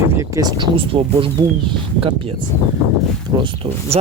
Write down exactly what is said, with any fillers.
якесь чувство, бо ж був капець. Просто.